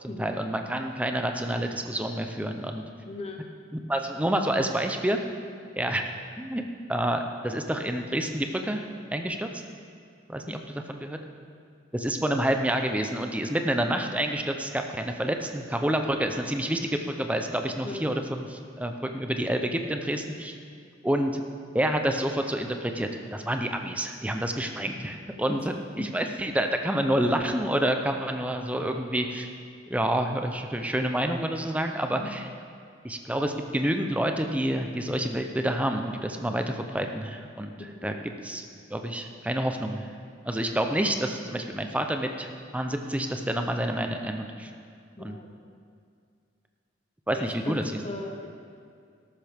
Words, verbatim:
zum Teil und man kann keine rationale Diskussion mehr führen. Und nee. also nur mal so als Beispiel, ja, äh, das ist doch in Dresden die Brücke eingestürzt. Ich weiß nicht, ob du davon gehört hast. Das ist vor einem halben Jahr gewesen und die ist mitten in der Nacht eingestürzt, es gab keine Verletzten. Karola-Brücke ist eine ziemlich wichtige Brücke, weil es, glaube ich, nur vier oder fünf äh, Brücken über die Elbe gibt in Dresden. Und er hat das sofort so interpretiert. Das waren die Amis, die haben das gesprengt. Und ich weiß nicht, da, da kann man nur lachen oder kann man nur so irgendwie, ja, schöne Meinung oder so sagen, aber ich glaube, es gibt genügend Leute, die, die solche Weltbilder haben und die das immer weiter verbreiten. Und da gibt es, glaube ich, keine Hoffnung. Also ich glaube nicht, dass zum Beispiel mein Vater mit siebzig, dass der nochmal seine Meinung ändert. Und ich weiß nicht, wie du das siehst.